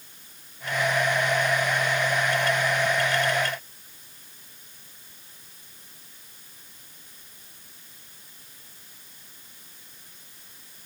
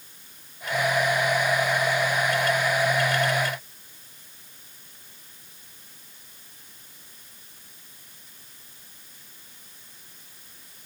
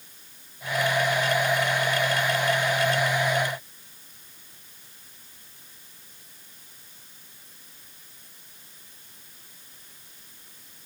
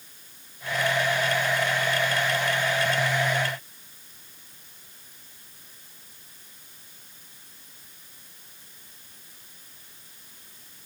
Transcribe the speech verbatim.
(no speech)